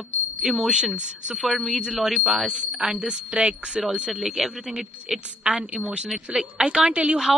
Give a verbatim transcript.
emotions. So for me, the lorry pass and this trek, Sirol Sir Lake, everything, it's it's an emotion. It's like I can't tell you how